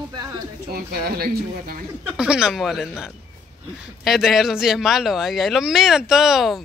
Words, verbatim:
Un pedazo de lechuga también. Un amor en nada. Este Gerson sí es malo. Ahí lo miran todo.